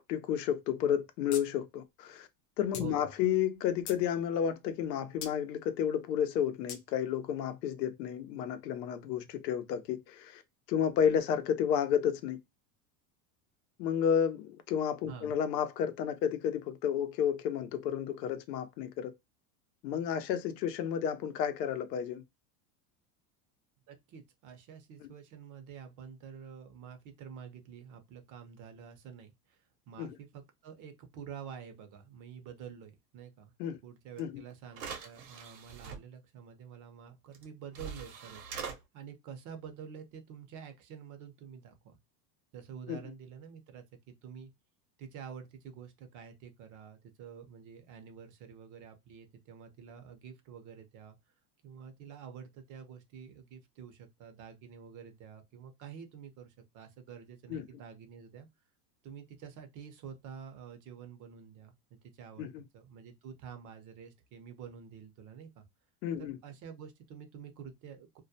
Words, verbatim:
टिकू शकतो, परत मिळू शकतो. तर मग हो, हो. माफी कधी-कधी आम्हाला वाटतं, की माफी मागितली का तेवढं पुरेसं होत नाही. काही लोकं माफीच देत नाही. मनातल्या मनात गोष्टी ठेवतात, की किंवा पहिल्यासारखं ते वागतच नाही. मग अ, किंवा आपण हां. कोणाला माफ करताना कधी-कधी फक्त ओके, ओके म्हणतो, परंतु खरंच माफ नाही करत. मग अशा सिच्युएशनमध्ये आपण काय करायला पाहिजे? नक्कीच. अशा हं, सिच्युएशनमध्ये आपण तर अ, माफी तर मागितली, आपलं काम झालं असं नाही. हं, हं, माफी फक्त एक पुरावा आहे बघा, मी बदललोय, नाही का? हं, पुढच्या हं, व्यक्तीला सांगायचं हां, मला आलं लक्षामध्ये, मला माफ कर, मी बदललोय खरंच. आणि कसा बदललोय ते तुमच्या ॲक्शनमधून तुम्ही दाखवा. जसं हं, उदाहरण दिलं ना मित्राचं, की तुम्ही तिच्या आवडतीची गोष्ट काय ते करा. तिचं म्हणजे अॅनिव्हर्सरी वगैरे आपली येते तेव्हा तिला गिफ्ट वगैरे द्या. किंवा तिला आवडतं त्या गोष्टी गिफ्ट देऊ शकता, दागिने वगैरे द्या किंवा काहीही तुम्ही करू शकता. असं गरजेचं नाही की हं, दागिनेच द्या. तुम्ही तिच्यासाठी स्वतः अ, जेवण बनवून द्या, तिच्या हं, हं, आवडतीचं. म्हणजे "तू थांब आज रेस्ट घे, मी बनवून देईल तुला," नाही का. हं, तर हं. अशा गोष्टी तुम्ही तुम्ही कृत्य